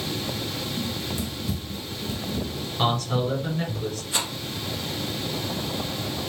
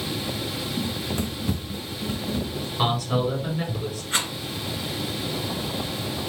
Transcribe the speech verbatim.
Heart held up a necklace.